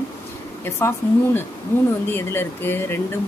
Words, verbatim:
F of மூணு மூணு வந்து எதில் இருக்குது ரெண்டு